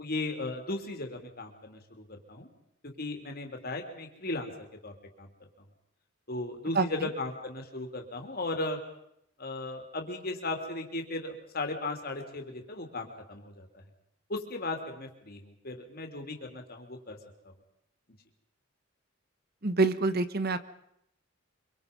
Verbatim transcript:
ये अ, दूसरी जगह मैं काम करना शुरू करता हूँ, क्योंकि मैंने बताया कि मैं एक फ्रीलांसर के तौर पे काम करता हूँ। तो दूसरी जगह ओके। काम करना शुरू करता हूँ और अ, अभी के हिसाब से देखिए फिर साढ़े पाँच साढ़े छह बजे तक वो काम खत्म हो जाता है। उसके बाद फिर मैं फ्री हूँ, फिर मैं जो भी करना चाहूँ वो कर सकता हूँ। जी। बिल्कुल, देखिए मैं आप